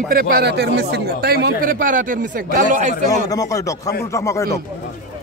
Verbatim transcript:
préparateur mystique nga tey moom préparateur mystique Gallo ay dama koy dog xam nga lu tax ma koy dog